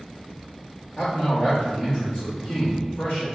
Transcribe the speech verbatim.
Half an hour after the entrance of King, Thresher